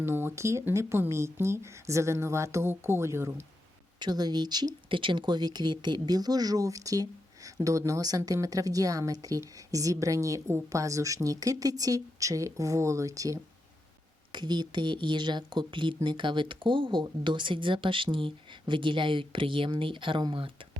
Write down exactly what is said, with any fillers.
одинокі, непомітні, зеленуватого кольору. Чоловічі тичинкові квіти біло-жовті, до одного сантиметра в діаметрі, зібрані у пазушній китиці чи волоті. Квіти їжакоплідника видкого досить запашні, виділяють приємний аромат.